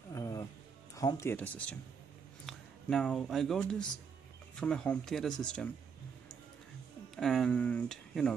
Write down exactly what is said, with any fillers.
uh, home theater system. Now I got this from a home theater system, and you know